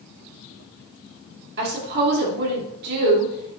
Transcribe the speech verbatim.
I suppose it wouldn't do